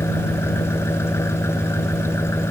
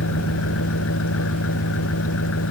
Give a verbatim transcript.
(no speech)